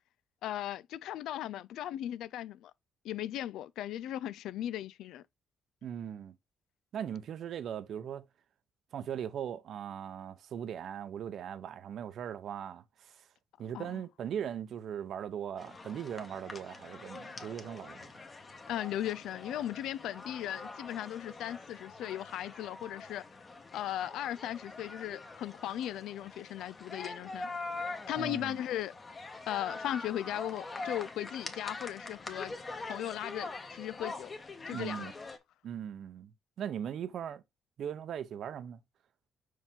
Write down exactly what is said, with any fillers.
呃，就看不到他们，不知道他们平时在干什么，也没见过，感觉就是很神秘的一群人。嗯，那你们平时这个，比如说放学了以后啊，四五点、五六点晚上没有事儿的话，你是跟啊。本地人就是玩的多啊，本地学生玩的多呀，还是跟留学生玩的多？嗯，留学生，因为我们这边本地人基本上都是三四十岁有孩子了，或者是，呃二三十岁，就是很狂野的那种学生来读的研究生。他们一般就嗯是，呃放学回家过后就回自己家，或者是和朋友拉着出去喝酒，就这两个。嗯嗯，那你们一块儿留学生在一起玩什么呢？